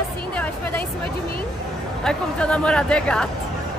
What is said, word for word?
Assim, eu acho que vai dar em cima de mim. Ai, como teu namorado é gato.